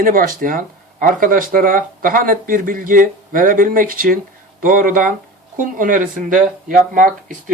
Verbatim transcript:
Yeni başlayan arkadaşlara daha net bir bilgi verebilmek için doğrudan kum önerisinde yapmak istiyorum.